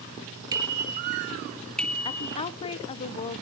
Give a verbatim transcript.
At the outbreak of the World